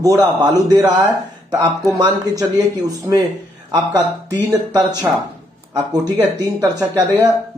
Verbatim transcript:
बोरा बालू दे रहा है तो आपको मान के चलिए कि उसमें आपका तीन तरछा आपको ठीक है तीन तरछा क्या देगा